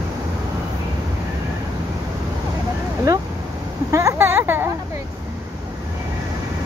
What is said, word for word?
Hello?